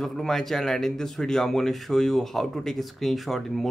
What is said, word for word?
Welcome to my channel, and in this video I'm going to show you how to take a screenshot in